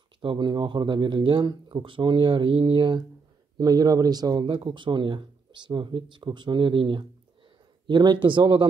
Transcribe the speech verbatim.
kitobining oxirida berilgan. Cooksonia rinia. Demak, yigirma birinchi savolda Cooksonia. Pseudofitt Cooksonia rinia. yigirma ikkinchi savol